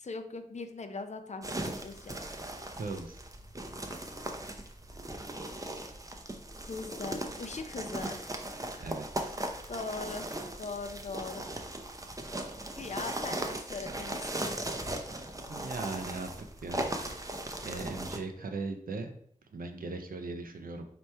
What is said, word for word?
Yok yok birine biraz daha tartışacağız. Hız. Hızlı. Işık hızı. Evet. Doğru. Doğru doğru. Ya sen yani artık yani B M C kare de bilmen gerekiyor diye düşünüyorum.